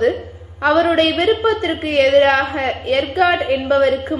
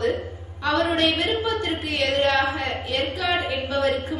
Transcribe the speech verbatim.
அவருடைய விருப்பத்திற்கு எதிராக எர்காட் என்பவருக்கு